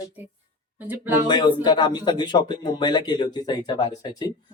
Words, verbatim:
म्हणजे मुंबईवरून, कारण आम्ही सगळी शॉपिंग मुंबईला केली होती सईच्या बारशाची.